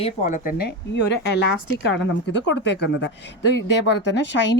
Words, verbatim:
ഇതേപോലെ തന്നെ ഈ ഒരു എലാസ്റ്റിക് ആണ് നമുക്കിത് കൊടുത്തേക്കുന്നത്. ഇത് ഇതേപോലെ തന്നെ ഷൈനി